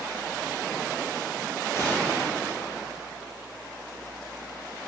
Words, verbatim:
(no speech)